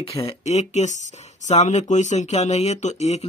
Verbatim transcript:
एक है, एक के सामने कोई संख्या नहीं है तो एक